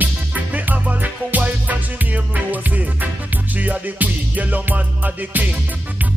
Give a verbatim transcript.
Me have a little wife and she named Rosie. She a the queen, yellow man a the king.